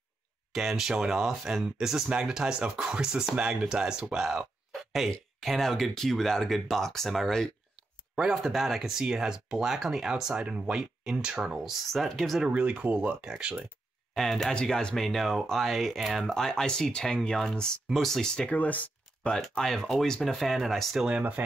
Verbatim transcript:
Again, showing off. And is this magnetized? Of course it's magnetized. Wow. Hey, can't have a good cube without a good box, am I right? Right off the bat, I can see it has black on the outside and white internals. So that gives it a really cool look, actually. And as you guys may know, I am I, I see Tang Yuns mostly stickerless, but I have always been a fan, and I still am a fan